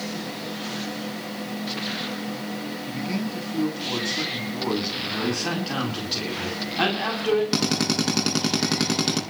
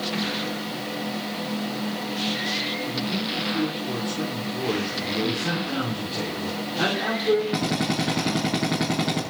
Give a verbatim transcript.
was sent down to table, and after it